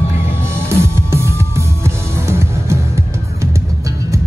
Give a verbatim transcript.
(no speech)